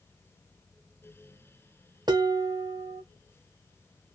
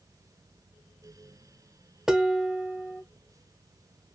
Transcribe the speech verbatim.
(no speech)